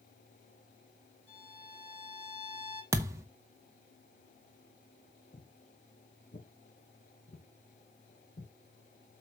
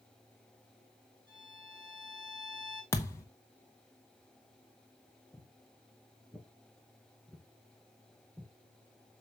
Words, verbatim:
(no speech)